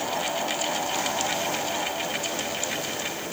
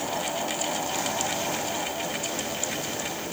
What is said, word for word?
(no speech)